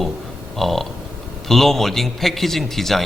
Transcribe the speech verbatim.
어, 블로우 몰딩 패키징 디자인